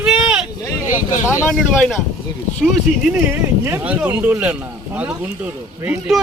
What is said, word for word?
సామాన్యుడు ఆయన చూసి గుంటూరు గుంటూరు